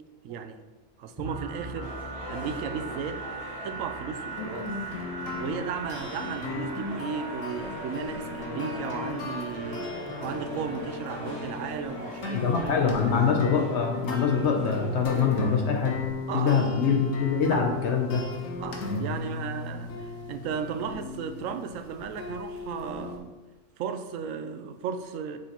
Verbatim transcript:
يعني اصل هما في الاخر امريكا بالذات تطبع فلوس وخلاص، وهي دعم دعم الفلوس دي بايه؟ بان انا اسم امريكا وعندي وعندي قوه منتشره على ارض العالم ومش عارف. ده ما حاجه ما عندناش بطاقه ما عندناش بطاقه بتاع ده، ما عندناش اي حاجه. اه ايه ده على الكلام ده؟ اه يعني ما انت انت ملاحظ ترامب ساعه لما قال لك هروح فورس فورس